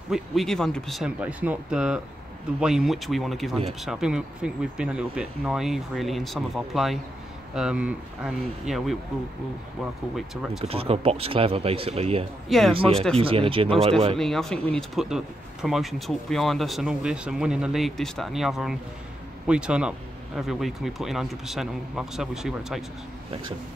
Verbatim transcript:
we we give one hundred percent, but it's not the the way in which we want to give one hundred percent. Yeah. I think we think we've been a little bit naive really in some of our play. Um, and yeah, we, we'll, we'll work all week to rectify. But just got to box clever, basically. Yeah. Yeah, use most the, definitely. Use the energy in the most right definitely. way. I think we need to put the promotion talk behind us and all this, and winning the league, this, that, and the other. And we turn up every week and we put in one hundred percent, and like I said, we see where it takes us. Excellent.